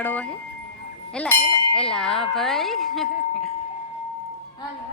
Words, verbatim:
आहे એલા એલા ભાઈ